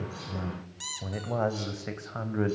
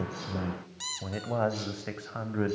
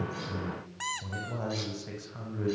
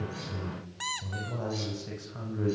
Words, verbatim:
it's uh, when it was six hundred